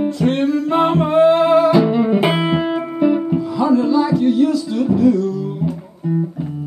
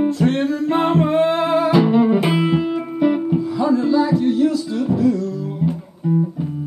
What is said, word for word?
Dreaming, mama, honey, like you used to do.